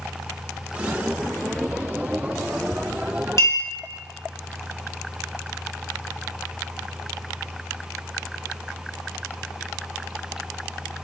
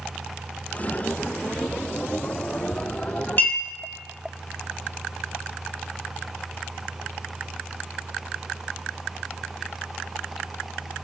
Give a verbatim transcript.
(no speech)